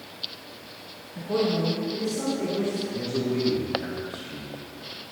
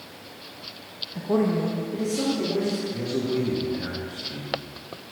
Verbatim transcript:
Accordingly, it is something that is